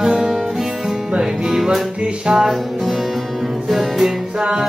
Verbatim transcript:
ไม่มีวันที่ฉันจะเปลี่ยนใจ